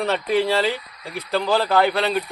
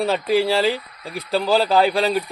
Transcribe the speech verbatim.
നട്ട് കഴിഞ്ഞാൽ നിങ്ങൾക്ക് ഇഷ്ടംപോലെ കായ്ഫലം കിട്ടും.